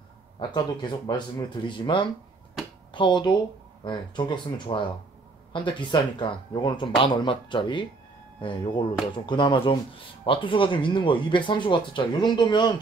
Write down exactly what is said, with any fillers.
아까도 계속 말씀을 드리지만 파워도 네, 전격 쓰면 좋아요. 한대 비싸니까 요거는 좀 만 얼마짜리 네, 요걸로 제가 좀 그나마 좀 와트수가 좀 있는 거예요. 이백삼십 와트짜리 요 정도면